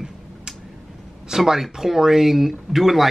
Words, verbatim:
somebody pouring, doing like